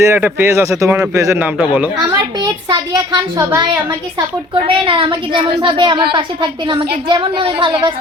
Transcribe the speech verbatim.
এর একটা পেজ আছে, তোমার পেজের নামটা বলো। আমার পেজ সাদিয়া খান। সবাই আমাকে সাপোর্ট করবেন আর আমাকে যেমন ভাবে আমার পাশে থাকবেন, আমাকে যেমন ভাবে ভালোবাসবেন।